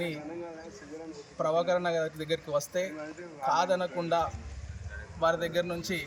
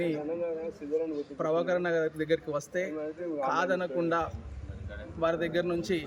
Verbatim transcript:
ప్రభాకర్ నగర్ దగ్గరికి వస్తే కాదనకుండా వారి దగ్గర నుంచి